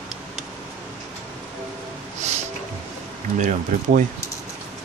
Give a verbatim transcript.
Берем припой.